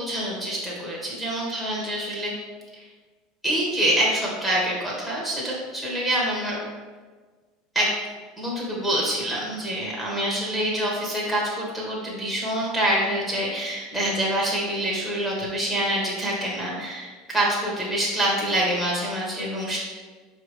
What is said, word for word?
বোঝানোর চেষ্টা করেছি। যেমন ধরেন যে আসলে এই যে এক সপ্তাহ আগের কথা, সেটা আসলে গিয়ে আমি আমার এক বন্ধুকে বলছিলাম যে, আমি আসলে এই যে অফিসের কাজ করতে, করতে ভীষণ টায়ার্ড হয়ে যাই। দেখা যায় বাসায় গেলে শরীরে অত বেশি এনার্জি থাকে না। কাজ করতে বেশ ক্লান্তি লাগে মাঝে, মাঝে এবং স